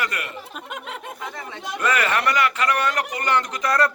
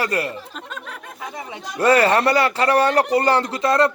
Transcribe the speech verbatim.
Ey, hammalar qaravonlar qo'llarni ko'tarib